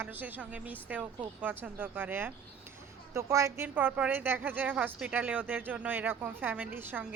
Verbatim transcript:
মানুষের সঙ্গে মিশতেও খুব পছন্দ করে। তো কয়েকদিন পর পরেই দেখা যায় হসপিটালে ওদের জন্য এরকম ফ্যামিলির সঙ্গে